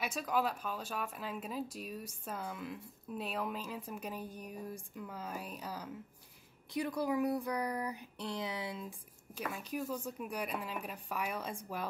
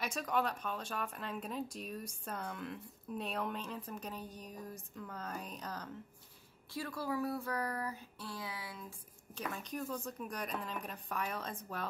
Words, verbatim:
I took all that polish off, and I'm going to do some nail maintenance. I'm going to use my um, cuticle remover and get my cuticles looking good, and then I'm going to file as well.